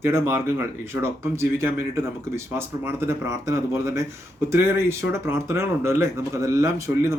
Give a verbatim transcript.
യുടെ മാർഗ്ഗങ്ങൾ, ഈശോയുടെ ഒപ്പം ജീവിക്കാൻ വേണ്ടിയിട്ട് നമുക്ക് വിശ്വാസ പ്രമാണത്തിന്റെ പ്രാർത്ഥന, അതുപോലെ തന്നെ ഒത്തിരിയേറെ ഈശോയുടെ പ്രാർത്ഥനകളുണ്ട് അല്ലേ. നമുക്കതെല്ലാം ചൊല്ലി